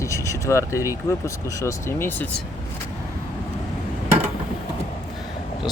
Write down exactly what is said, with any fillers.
дві тисячі четвертий рік випуску, шостий місяць.